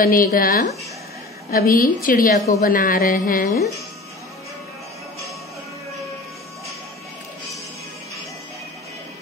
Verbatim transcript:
बनेगा। अभी चिड़िया को बना रहे हैं।